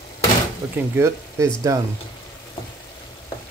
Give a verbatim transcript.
Looking good. It's done.